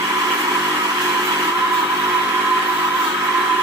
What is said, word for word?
(no speech)